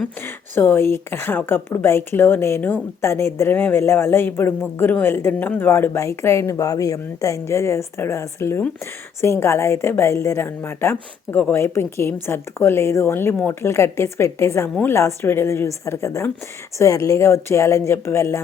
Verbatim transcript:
So ఇక్కడ ఒకప్పుడు బైక్లో నేను తన ఇద్దరమే వెళ్ళేవాళ్ళం. ఇప్పుడు ముగ్గురు వెళ్తున్నాం. వాడు బైక్ రైడ్ని బాబు ఎంత ఎంజాయ్ చేస్తాడు అసలు. సో ఇంకా అలా అయితే బయలుదేరాం అనమాట. ఇంకొక వైపు ఇంకేం సర్దుకోలేదు, ఓన్లీ మూటలు కట్టేసి పెట్టేశాము. లాస్ట్ వీడియోలో చూసారు కదా. సో ఎర్లీగా వచ్చేయాలని చెప్పి వెళ్ళాము.